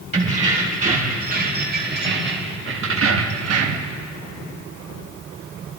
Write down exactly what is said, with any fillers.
(no speech)